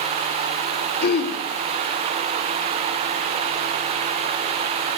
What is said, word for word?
(no speech)